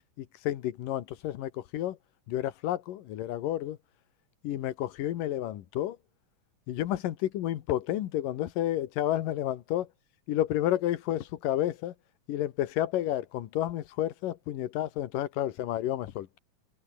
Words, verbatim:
y se indignó. Entonces me cogió, yo era flaco, él era gordo, y me cogió y me levantó. Y yo me sentí como impotente cuando ese chaval me levantó y lo primero que vi fue su cabeza y le empecé a pegar con todas mis fuerzas puñetazos. Entonces, claro, él se mareó, me soltó.